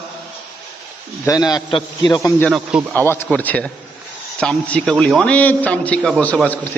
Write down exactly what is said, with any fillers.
জানি না একটা কীরকম যেন খুব আওয়াজ করছে। চামচিকাগুলি, অনেক চামচিকা বসবাস করছে।